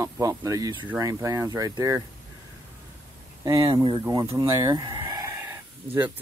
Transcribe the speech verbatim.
pump that I use for drain pans right there. And we were going from there, zip